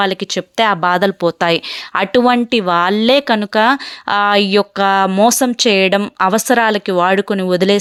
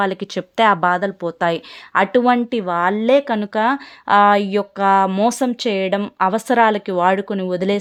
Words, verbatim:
వాళ్ళకి చెప్తే ఆ బాధలు పోతాయి. అటువంటి వాళ్ళే కనుక ఈ యొక్క మోసం చేయడం, అవసరాలకి వాడుకొని వదిలేసి